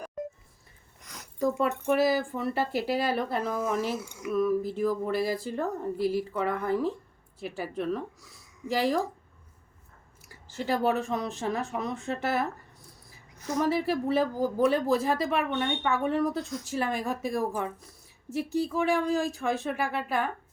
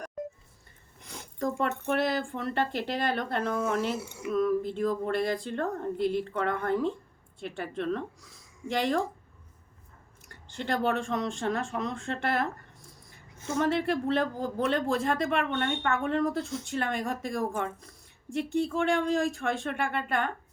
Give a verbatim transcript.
তো পট করে ফোনটা কেটে গেল, কেন অনেক ভিডিও ভরে গেছিলো, ডিলিট করা হয়নি সেটার জন্য। যাই হোক, সেটা বড় সমস্যা না। সমস্যাটা তোমাদেরকে বলে বলে বোঝাতে পারবো না। আমি পাগলের মতো ছুটছিলাম এ ঘর থেকে ও ঘর, যে কি করে আমি ওই ছয়শো টাকাটা